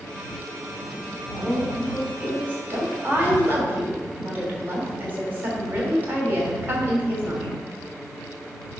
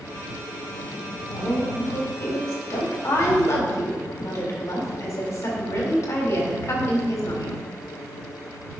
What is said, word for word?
Oh, no, please don't I love you, muttered Muff, as if a sudden brilliant idea had come into his mind.